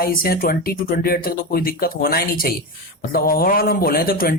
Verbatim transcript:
से twenty two twenty eight तक तो कोई दिक्कत होना ही नहीं चाहिए। मतलब ओवरऑल हम बोले तो ट्वेंटी